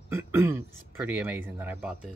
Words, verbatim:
It's pretty amazing that I bought this.